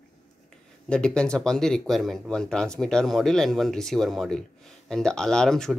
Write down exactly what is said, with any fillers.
That depends upon the requirement, one transmitter module and one receiver module, and the alarm should